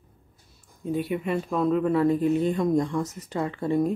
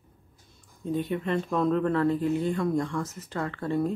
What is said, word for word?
ये देखिए friends, boundary बनाने के लिए हम यहाँ से स्टार्ट करेंगे।